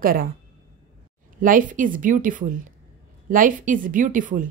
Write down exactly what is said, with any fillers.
करा. Life is beautiful. Life is beautiful.